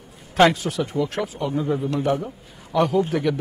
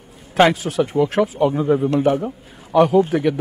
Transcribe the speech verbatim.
Thanks to such workshops organized by Vimal Daga, I hope they get the